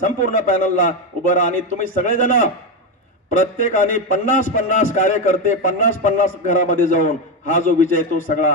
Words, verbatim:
संपूर्ण पॅनलला उभं राहा आणि तुम्ही सगळेजण प्रत्येकाने पन्नास पन्नास कार्यकर्ते पन्नास पन्नास घरामध्ये जाऊन हा जो विजय तो सगळा